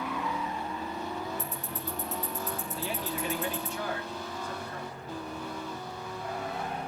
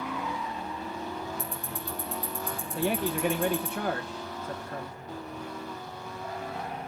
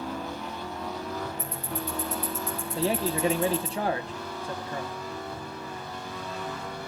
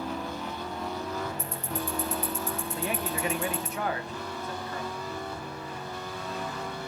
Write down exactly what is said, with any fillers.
The Yankees are getting ready to charge, said the crowd.